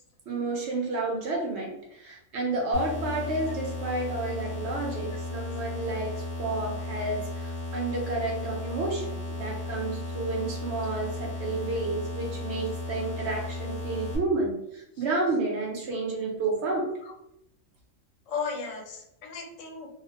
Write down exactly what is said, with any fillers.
Emotion cloud judgment. And the odd part is, despite all that logic, someone like Spock has undercurrent of emotion that comes through in small, subtle ways, which makes the interaction feel human, grounded, and strangely profound. Oh, yes. And I think